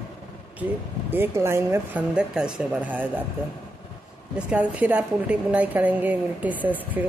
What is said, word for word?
कि एक लाइन में फंदे कैसे बढ़ाए जाते हैं। इसके बाद फिर आप उल्टी बुनाई करेंगे, उल्टी से फिर